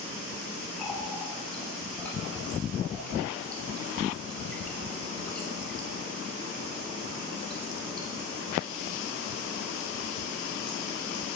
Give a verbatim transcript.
(no speech)